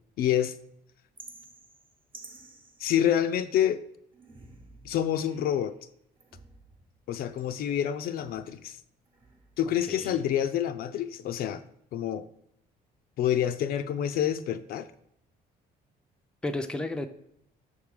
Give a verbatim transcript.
Y es, si realmente somos un robot, o sea, como si viviéramos en la Matrix, ¿tú crees que Ok. saldrías de la Matrix? O sea, como podrías tener como ese despertar. Pero es que la gracia